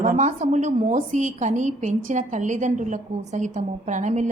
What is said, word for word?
నవమాసములు మోసి కని పెంచిన తల్లిదండ్రులకు సహితము ప్రణమిల్ల